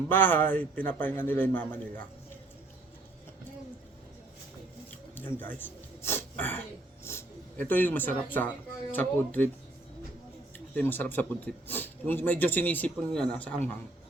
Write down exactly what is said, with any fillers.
bahay, pinapahinga nila yung mama nila. Yan guys. Ah. Ito yung masarap sa sa food trip. Ito yung masarap sa food trip. Yung medyo sinisipon nga na sa anghang.